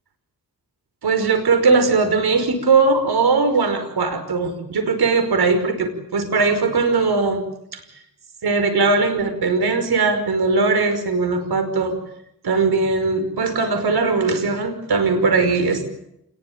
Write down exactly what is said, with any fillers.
Pues yo creo que la Ciudad de México o Guanajuato. Yo creo que por ahí, porque pues por ahí fue cuando se declaró la independencia en Dolores, en Guanajuato. También, pues cuando fue la revolución, también por ahí